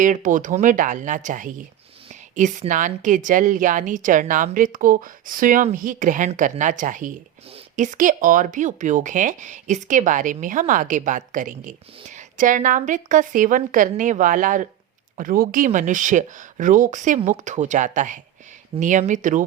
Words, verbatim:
पेड़ पौधों में डालना चाहिए। स्नान के जल यानी चरणामृत को स्वयं ही ग्रहण करना चाहिए। इसके और भी उपयोग हैं, इसके बारे में हम आगे बात करेंगे। चरणामृत का सेवन करने वाला रोगी मनुष्य रोग से मुक्त हो जाता है। नियमित रूप